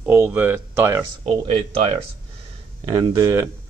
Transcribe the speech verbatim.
all the tires, all eight tires. And uh,